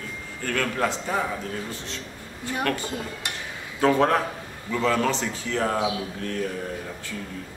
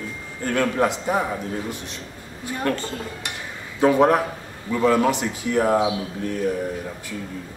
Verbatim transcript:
Elle devient un peu la star des réseaux sociaux. Okay. Donc voilà, globalement, c'est qui a meublé euh, l'actu du